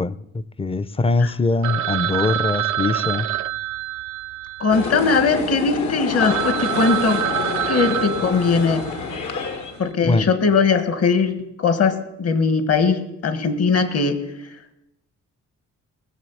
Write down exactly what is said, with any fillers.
lo que es Francia, Andorra, Suiza. Contame a ver qué viste y yo después te cuento qué te conviene, porque Bueno, yo te voy a sugerir cosas de mi país, Argentina, que